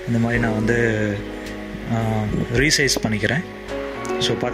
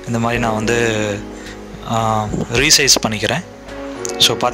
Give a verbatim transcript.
இந்த மாதிரி நான் வந்து ரீசைஸ் பண்ணிக்கிறேன். ஸோ